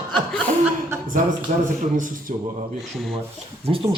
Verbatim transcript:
Зараз, зараз я принесу з цього, якщо немає. Змість того,